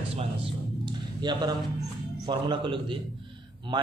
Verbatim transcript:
X minus one. यहाँ पर हम फॉर्मूला को लिख दिए,